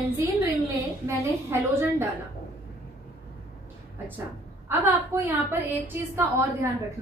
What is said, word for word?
Benzene ring में मैंने halogen डाला। अच्छा, अब आपको यहाँ पर एक चीज का और ध्यान रखना